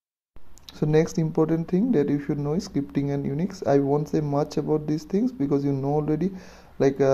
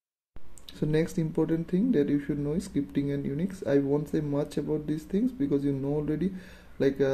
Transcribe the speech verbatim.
So next important thing that you should know is scripting and Unix. I won't say much about these things because you know already, like uh,